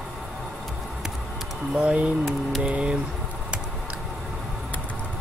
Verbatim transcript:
My name